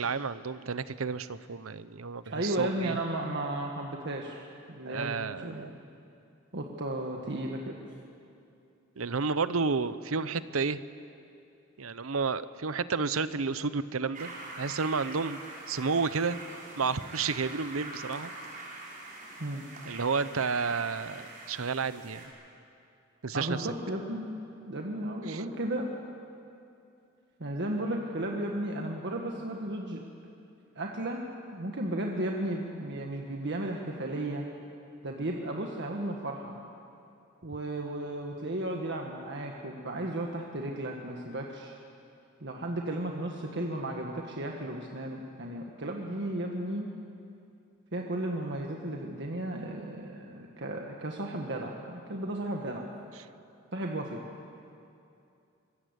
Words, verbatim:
العام عندهم تناكة كده مش مفهومة، يعني هما ايوه يا بيحسوك ابني، انا ايه. ما ما حبيتهاش اللي هي آه قطة تقيلة كده. لأن هما برضو فيهم حتة ايه، يعني هما فيهم حتة من سلالة الأسود والكلام ده، بحس إن هما عندهم سمو كده، معرفش جايبينه منين بصراحة. مم. اللي هو أنت شغال عادي يعني، اه متنساش بالظبط نفسك. يا ابني، يا ابني اه وغير كده، يعني زي ما بقول لك الكلاب يا ابني، انا مجرد بس ما دوج اكله ممكن بجد يا ابني، يعني مش بي- بيعمل احتفاليه، ده بيبقى بص هيموت من الفرحه، و... و... وتلاقيه يقعد يلعب معاك، وبيبقى عايز يقعد تحت رجلك ما يسيبكش. لو حد كلمك نص كلمه ما عجبتكش ياكله بسنانه. يعني الكلاب دي يا ابني فيها كل المميزات اللي في الدنيا. آه، ك... كصاحب جدع، الكلب ده صاحب جدع، صاحب وفي.